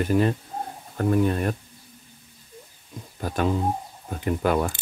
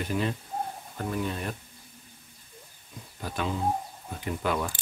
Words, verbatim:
Biasanya akan menyayat batang bagian bawah.